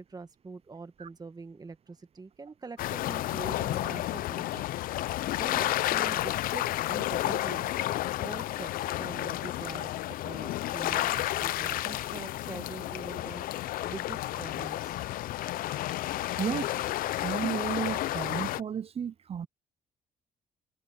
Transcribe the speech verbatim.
transport or conserving electricity can collectively create a positive impact. When schools reflect these values, parents understand that the planet uh, is not broken and start solving even the biggest problems. Yes, one area of foreign policy